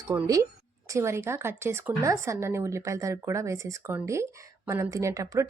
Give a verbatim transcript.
వేసుకోండి. చివరిగా కట్ చేసుకున్న సన్నని ఉల్లిపాయల తరుగు కూడా వేసేసుకోండి. మనం తినేటప్పుడు